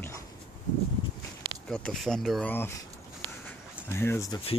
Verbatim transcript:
Got the fender off. And here's the piece.